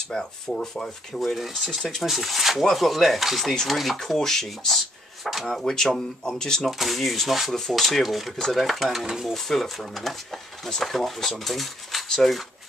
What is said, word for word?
It's about four or five quid, and it's just too expensive. But what I've got left is these really coarse sheets, uh, which I'm I'm just not going to use, not for the foreseeable, because I don't plan any more filler for a minute unless I come up with something. So